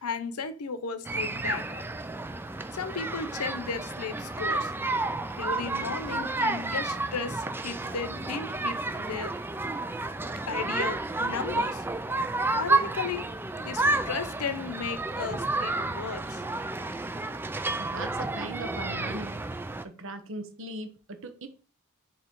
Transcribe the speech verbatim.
Anxiety oversleep gap. Some people check their sleep scores every morning and get stressed if they didn't hit their ideal numbers. Ironically, this stress can make us sleep worse. Apps are kind of fun. Uh, tracking sleep uh, to